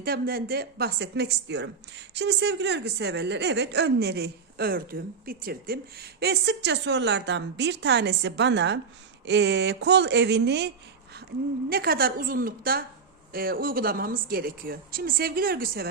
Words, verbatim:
de bahsetmek istiyorum. Şimdi sevgili örgü severler, evet önleri ördüm, bitirdim ve sıkça sorulardan bir tanesi bana e, kol evini ne kadar uzunlukta e, uygulamamız gerekiyor. Şimdi sevgili örgü severler,